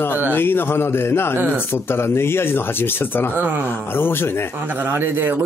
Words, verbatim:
ネギの花でな、蜜取ったらネギ味の蜂蜜だったな、うん、あれ面白いね。だからあれで